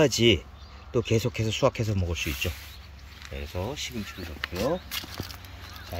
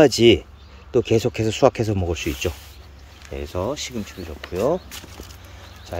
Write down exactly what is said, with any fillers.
해야지 또 계속해서 수확해서 먹을 수 있죠. 그래서 시금치를 넣고요. 자,